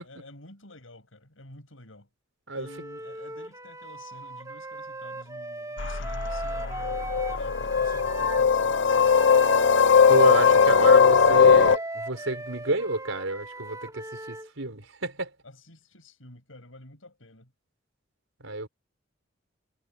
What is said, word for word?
É, é muito legal, cara. É muito legal. Ah, eu fico... É, é dele que tem aquela cena de dois caras sentados no, no cinema, assim, Pô, eu acho que agora você, você me ganhou, cara. Eu acho que eu vou ter que assistir esse filme. Assiste esse filme, cara. Vale muito a pena. Ah, eu